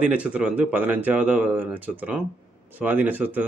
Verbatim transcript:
சுவாதி நட்சத்திரம் வந்து பதினஞ்சாவது நட்சத்திரம். சுவாதி நட்சத்திரம்